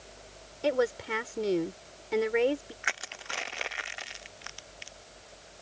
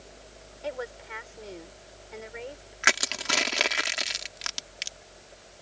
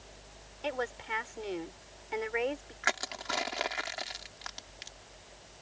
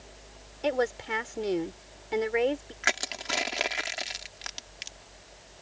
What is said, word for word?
It was past noon, and the rays began